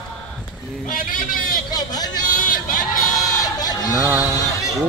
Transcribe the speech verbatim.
Nah.